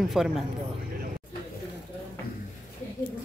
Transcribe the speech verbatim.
Informando.